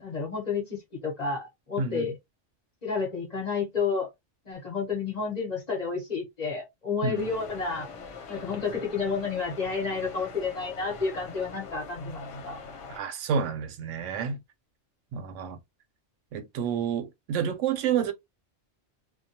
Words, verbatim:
なんだろう、本当に知識とか持って調べていかないと、なんか本当に日本人の舌で美味しいって思えるような、なんか本格的なものには出会えないのかもしれないなっていう感じはなんか感じました。あ、そうなんですね。あーえっと、じゃあ旅行中はずっ